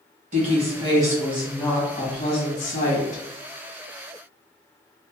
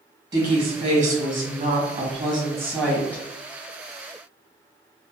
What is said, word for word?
Dickie's face was not a pleasant sight.